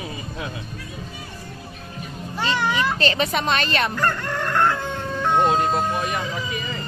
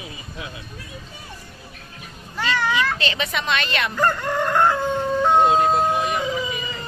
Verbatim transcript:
Itik bersama ayam. Oh, dia bawa ayam sakit kan?